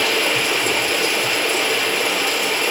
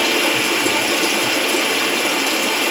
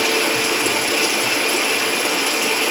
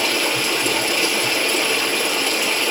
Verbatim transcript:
(no speech)